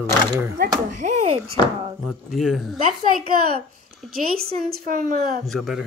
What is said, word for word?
Right here. That's a hedgehog. What? Yeah. That's like uh, Jason's from uh. He's got better.